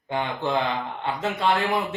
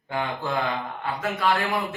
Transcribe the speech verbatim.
అర్థం కాదేమో